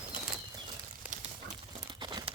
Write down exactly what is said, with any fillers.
(no speech)